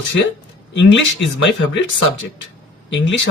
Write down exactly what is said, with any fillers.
হচ্ছে English is my favourite subject. English